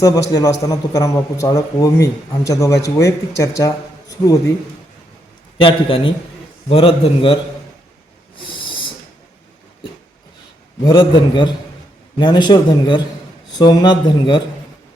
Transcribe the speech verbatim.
बसलेलो असताना तुकाराम बापू चाळक व मी आमच्या दोघांची वैयक्तिक चर्चा सुरू होती. त्या ठिकाणी भरत धनगर भरत धनगर ज्ञानेश्वर धनगर सोमनाथ धनगर